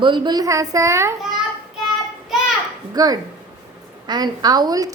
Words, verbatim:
Bulbul has a cap, cap, cap. Good. And owl